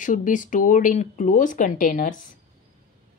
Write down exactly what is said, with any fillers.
should be stored in closed containers.